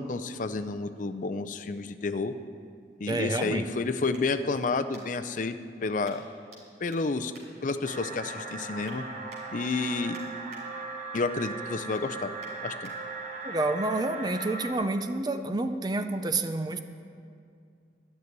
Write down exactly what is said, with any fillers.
estão se fazendo muito bons filmes de terror. E é, esse realmente. aí foi, ele foi bem aclamado, bem aceito pela, pelos, pelas pessoas que assistem cinema. E eu acredito que você vai gostar bastante. Legal, não, realmente, ultimamente não, tá, não tem acontecendo muito